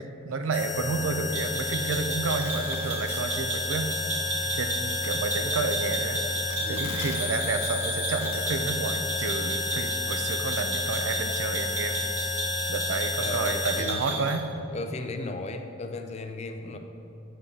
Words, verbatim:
Nói lại quần hút tôi kiểu nhẹ với trên kia cũng cao nhưng mà tôi tưởng là con trên bật web trên kiểu máy tính có ở nhẹ này thì những phim mà đang đẹp xong tôi sẽ chọn những phim nước ngoài trừ phim hồi xưa có lần coi Adventure Endgame đợt này không coi tại vì nó hot quá. Ừ, phim đấy nổi Adventure Endgame